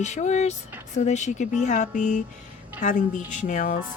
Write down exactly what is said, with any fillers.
shores so that she could be happy, having beach nails.